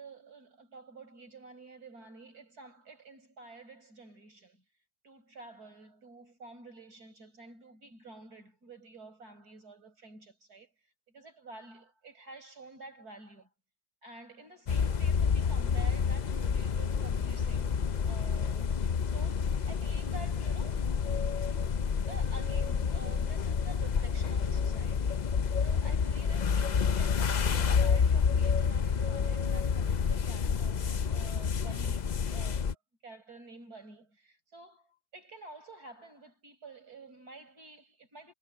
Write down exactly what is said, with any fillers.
uh, talk about Ye Jawani Hai Diwani, it some it inspired its generation to travel, to form relationships, and to be grounded with your families or the friendships, right? Because it value it has shown that value. And in the same phase, if we compare that movie with Kabir Singh, uh, so I believe that you know, well, again, uh, this is the reflection of society. So I believe that what we can see apart from Ye Jawani Diwani, it has wonderful characters, uh, Bunny, uh, character named Bunny. So it can also happen with people. It might be it might be